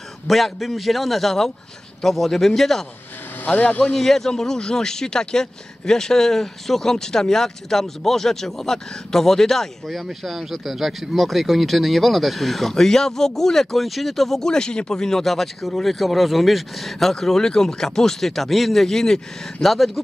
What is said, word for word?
Bo jakbym zielone dawał, to wody bym nie dawał. Ale jak oni jedzą różności takie, wiesz, suchą, czy tam jak, czy tam zboże, czy owak, to wody daje. Bo ja myślałem, że ten, że jak mokrej koniczyny nie wolno dać królikom. Ja w ogóle koniczyny to w ogóle się nie powinno dawać królikom, rozumiesz? A królikom kapusty, tam innych, innych, nawet